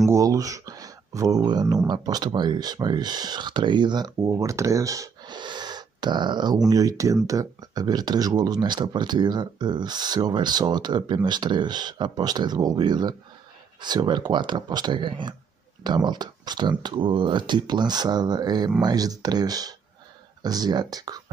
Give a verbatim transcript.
golos, vou numa aposta mais, mais retraída. O over três está a um vírgula oitenta, a ver três golos nesta partida. Se houver só apenas três, a aposta é devolvida. Se houver quatro, a aposta é ganha. Tá, malta? Portanto, a tipo lançada é mais de três asiático.